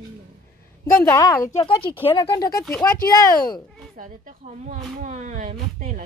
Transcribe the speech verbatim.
gần giá cho có chị kia là con cho cái chị qua chị đâu sợ thì tao khó mua mua mất tên là